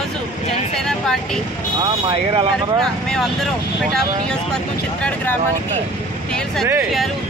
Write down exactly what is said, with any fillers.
Janasena party మేమందరం పిఠాపురం నియోజకవర్గం చిత్రాడు గ్రామానికి తేల్ సతీష్ గారు